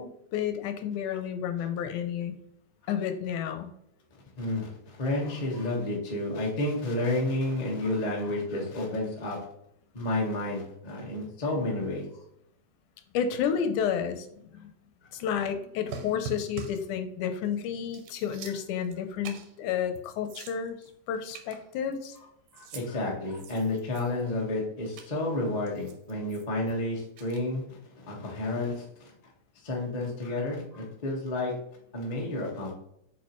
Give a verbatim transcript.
but I can barely remember any of it now. Mm, French is lovely too. I think learning a new language just opens up my mind uh, in so many ways. It really does. It's like it forces you to think differently, to understand different uh, cultures, perspectives. Exactly. And the challenge of it is so rewarding when you finally string a coherent sentence together. It feels like a major accomplishment.